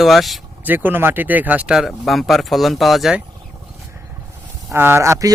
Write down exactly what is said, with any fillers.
Wash যে কোনো মাটিতে ঘাসটার বাম্পার ফলন পাওয়া যায়। আর আপনি